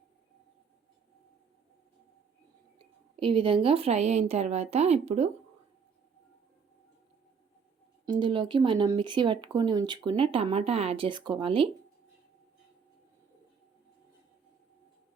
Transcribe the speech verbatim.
ఈ విధంగా ఫ్రై అయిన తర్వాత ఇప్పుడు ఇందులోకి మనం మిక్సీ పట్టుకొని ఉంచుకున్న టమాటా యాడ్ చేసుకోవాలి.